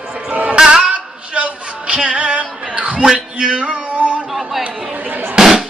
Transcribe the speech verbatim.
I just can't quit you.